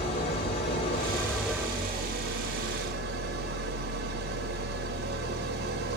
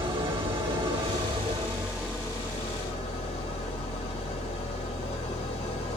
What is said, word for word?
(no speech)